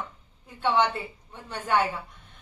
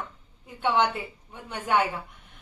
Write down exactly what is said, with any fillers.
फिर कवाते, बहुत मजा आएगा।